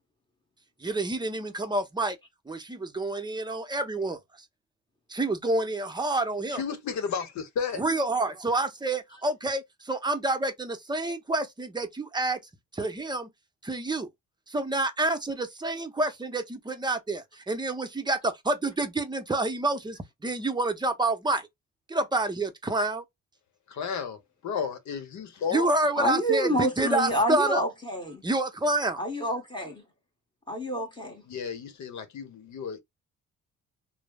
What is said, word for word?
You know, he didn't even come off mic when she was going in on everyone's. She was going in hard on him. She was speaking about success. Real hard. So I said, okay, so I'm directing the same question that you asked to him to you. So now answer the same question that you putting out there. And then when she got the, uh, the, the getting into her emotions, then you want to jump off mic. Get up out of here, clown. Clown? Bro, is you so... You heard what are I said. Did I stutter? Are you okay? You're a clown. Are you okay? Are you okay? Yeah, you seem like you, you're...